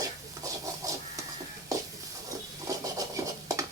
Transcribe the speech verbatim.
(no speech)